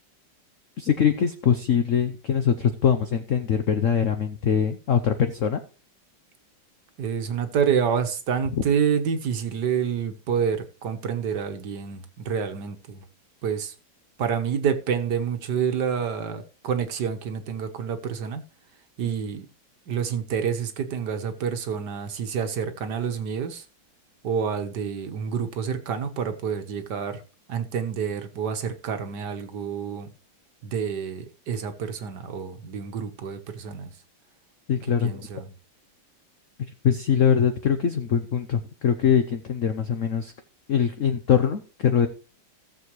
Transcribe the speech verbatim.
¿Usted cree que es posible que nosotros podamos entender verdaderamente a otra persona? Es una tarea bastante difícil el poder comprender a alguien realmente. Pues para mí depende mucho de la conexión que uno tenga con la persona y los intereses que tenga esa persona, si se acercan a los míos o al de un grupo cercano para poder llegar a entender o acercarme a algo de esa persona o de un grupo de personas. Sí, ¿Qué claro. piensa? Pues sí, la verdad creo que es un buen punto. Creo que hay que entender más o menos el entorno que rodea